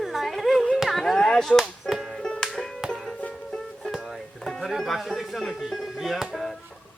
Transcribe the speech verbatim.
বাসি দেখছ নাকি